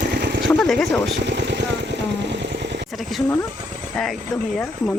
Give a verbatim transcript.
সন্ধ্যা দেখেছে অবশ্য। সেটা কি শুনবো না একদম ইয়া